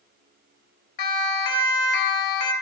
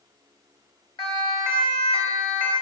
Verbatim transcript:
(no speech)